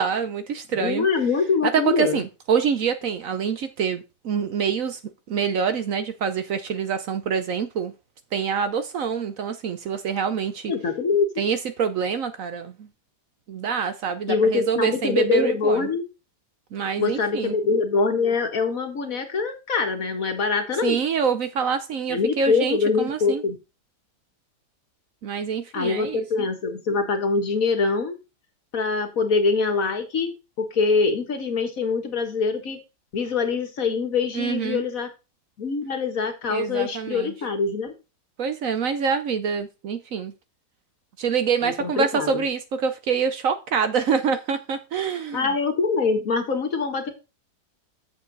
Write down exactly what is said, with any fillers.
É muito estranho. Não, é muito, muito Até porque, assim, hoje em dia tem, além de ter meios melhores, né, de fazer fertilização, por exemplo, tem a adoção. Então, assim, se você realmente Exatamente. tem esse problema, cara, dá, sabe? Dá e pra resolver sem bebê reborn. reborn. Mas, você enfim. sabe que a bebê reborn é, é uma boneca cara, né? Não é barata, não. Sim, eu ouvi falar assim. Eu é fiquei, pouco, gente, é como assim? Pouco. Mas, enfim, Aí é você isso. pensa, você vai pagar um dinheirão pra poder ganhar like, porque, infelizmente, tem muito brasileiro que visualiza isso aí em vez de uhum. visualizar, visualizar causas Exatamente. prioritárias, né? Pois é, mas é a vida, enfim. Te liguei mais para conversar sobre isso, porque eu fiquei chocada. Ah, eu também. Mas foi muito bom bater